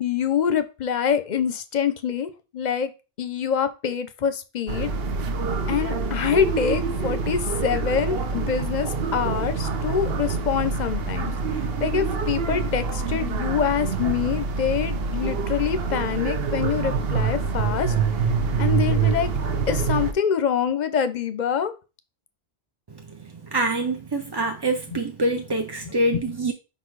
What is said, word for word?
You reply instantly, like you are paid for speed, and I take forty-seven business hours to respond sometimes. Like if people texted you as me, they literally panic when you reply fast, and they'll be like, is something wrong with Adiba? And if uh, if people texted you